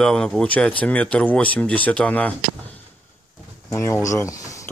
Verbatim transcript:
Давно получается метр восемьдесят она. У нее уже